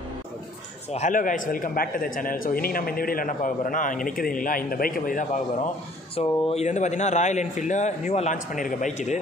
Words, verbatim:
So hello guys, welcome back to the channel. So இன்றைக்கி நம்ம இந்த வீடியோவில் என்ன பார்க்க போகிறோம்னா, இங்கே நிற்குது இல்லைங்களா, இந்த பைக்கை பற்றி தான் பார்க்க போகிறோம். ஸோ இது வந்து பார்த்திங்கன்னா ராயல் என்ஃபீல்டில் நியூவாக லான்ச் பண்ணியிருக்க பைக் இது.